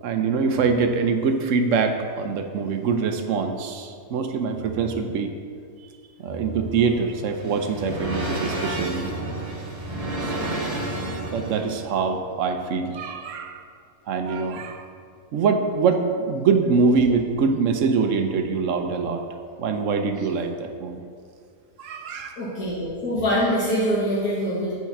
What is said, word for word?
And you know, if I get any good feedback on that movie, good response, mostly my preference would be uh, into theaters. Sci- watching sci-fi movies, especially. That, that is how I feel. And you know, what what good movie with good message oriented you loved a lot, and why did you like that movie? Okay, one message oriented movie